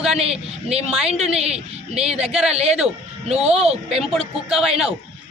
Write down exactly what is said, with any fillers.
కానీ నీ మైండ్ నీ నీ దగ్గర లేదు, నువ్వు పెంపుడు కుక్కవైనావు.